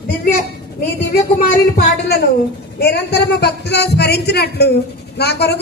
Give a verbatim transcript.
దివ్య మీ దివ్య కుమారుని పాటలను నిరంతరము భక్తిలో స్మరించినట్లు నా కొరకు